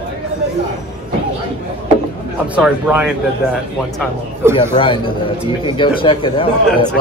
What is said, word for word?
I'm sorry, Brian did that one time on film. Yeah, Brian did that. You can go check it out.